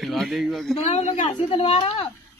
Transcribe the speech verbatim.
खिला देगी।